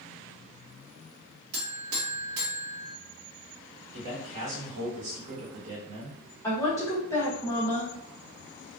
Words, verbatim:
Did that chasm hold the secret of the dead men? I want to go back, Mama.